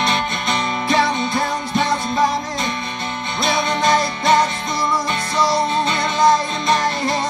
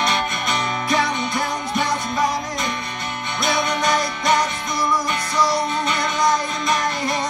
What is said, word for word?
Counting towns passing by me, red night that's full of soul, with light in my hand.